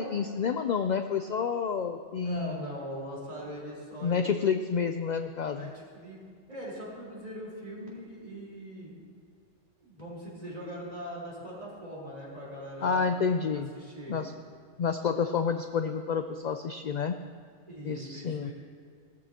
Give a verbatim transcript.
em cinema não, né? Foi só Não, em não, lançaram ele só Netflix em mesmo, né, no caso. Netflix. É, eles só produziram o filme e, vamos se dizer, jogaram na- nas plataformas, né, pra Ah, galera entendi. assistir. Nas, nas plataformas disponíveis para o pessoal assistir, né? Isso Isso, isso. sim.